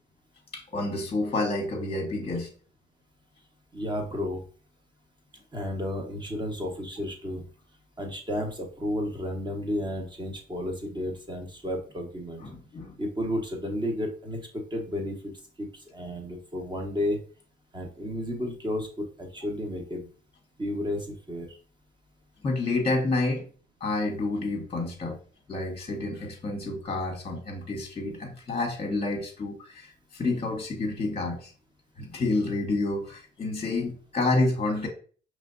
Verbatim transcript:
on the sofa like a V I P guest. Yeah, bro. And uh, insurance officers too. And stamps approval randomly and change policy dates and swap documents. People would suddenly get unexpected benefit skips, and for one day, an invisible chaos could actually make a bureaucracy fair. But late at night, I do deep fun stuff like sit in expensive cars on empty street and flash headlights to freak out security guards. They'll radio in saying car is haunted.